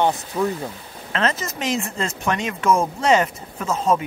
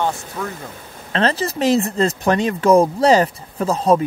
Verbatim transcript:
pass through them. And that just means that there's plenty of gold left for the hobby